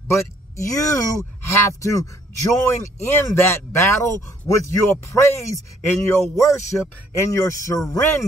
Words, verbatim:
but you have to join in that battle with your praise and your worship and your surrender.